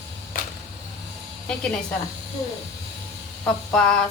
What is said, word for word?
हे की नाही सरा? पप्पा